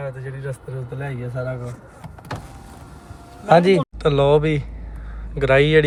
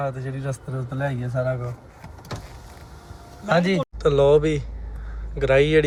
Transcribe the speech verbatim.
ਤੇ ਜਿਹੜੀ ਰਸਤੇ ਰੁਸਤੇ ਲੈ ਗਈ ਸਾਰਾ ਕੁਝ। ਹਾਂਜੀ ਤਾਂ ਲੋ ਵੀ ਗਰਾਈ ਜਿਹੜੀ